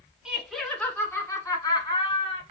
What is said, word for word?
(no speech)